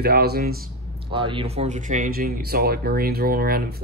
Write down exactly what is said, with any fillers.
two thousands, a lot of uniforms were changing. You saw like Marines rolling around in